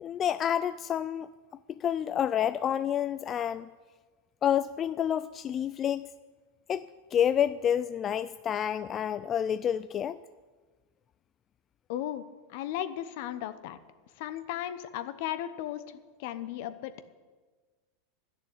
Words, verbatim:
They added some pickled uh, red onions and a sprinkle of chili flakes. It gave it this nice tang and a little kick. Oh, I like the sound of that. Sometimes avocado toast can be a bit